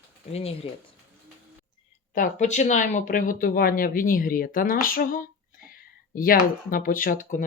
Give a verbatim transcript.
вінігрет. Так, починаємо приготування вінігрета нашого. Я на початку